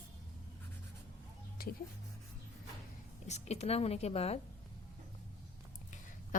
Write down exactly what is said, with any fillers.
ठीक है। इस इतना होने के बाद